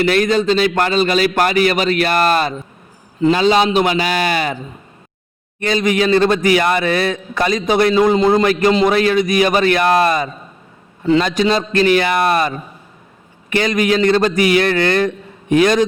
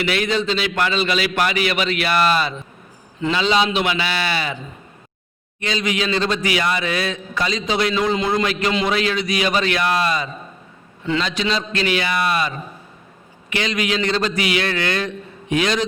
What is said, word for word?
நெய்தல் திணை பாடல்களை பாடியவர் யார்? நல்லாந்துவனர். கேள்வி எண் இருபத்தி ஆறு. கலித்தொகை நூல் முழுமைக்கும் உரை எழுதியவர் யார்? நச்சினார்க்கினியார். கேள்வி எண் இருபத்தி ஏழு. ஏறு